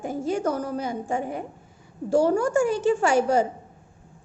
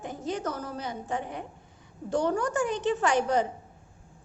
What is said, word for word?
ये दोनों में अंतर है। दोनों तरह के फाइबर